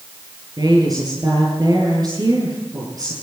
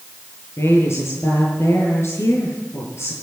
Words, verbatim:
Davis is bad. There's here, folks.